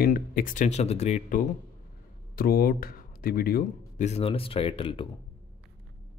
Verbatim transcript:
extension of the grade two throughout the video. This is known as striatal two.